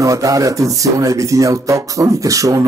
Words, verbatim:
a dare attenzione ai vitini autoctoni che sono